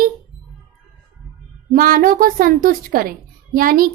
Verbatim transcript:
मानव को संतुष्ट करें, यानी